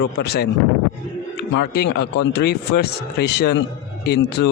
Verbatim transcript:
zero percent, marking a country first ration into